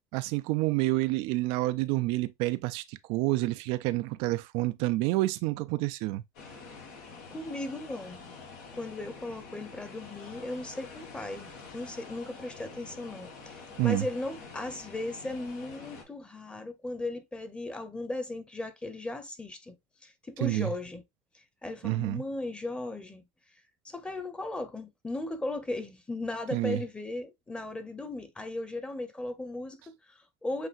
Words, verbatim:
Assim como o meu, ele, ele na hora de dormir, ele pede para assistir coisa, ele fica querendo com o telefone também, ou isso nunca aconteceu? Comigo não. Quando eu coloco ele para dormir, eu não sei com o pai. Não sei, nunca prestei atenção não. Mas Hum, ele não, às vezes é muito raro quando ele pede algum desenho que já que ele já assiste. Tipo entendi. Jorge. Aí ele fala, Uhum, mamãe, Jorge. Só que aí eu não coloco. Nunca coloquei nada para ele entendi. ver na hora de dormir. Aí eu geralmente coloco música ou eu